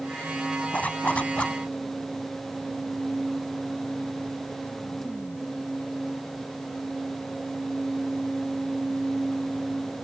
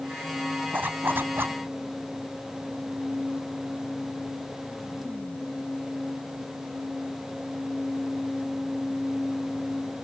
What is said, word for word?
(no speech)